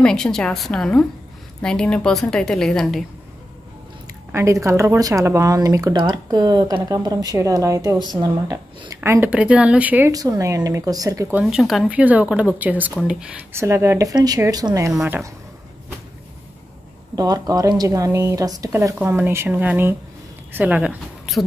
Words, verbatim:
Mention చేస్తున్నాను, ninety nine percent అయితే లేదండి. అండ్ ఇది కలర్ కూడా చాలా బాగుంది, మీకు డార్క్ కనకాంబరం షేడ్ అలా అయితే వస్తుందన్నమాట. అండ్ ప్రతి దానిలో షేడ్స్ ఉన్నాయండి, మీకు వచ్చేసరికి కొంచెం కన్ఫ్యూజ్ అవ్వకుండా బుక్ చేసేసుకోండి. సో ఇలాగా డిఫరెంట్ షేడ్స్ ఉన్నాయన్నమాట. డార్క్ ఆరెంజ్ కానీ, రస్ట్ కలర్ కాంబినేషన్ కానీ, సో ఇలాగా. సో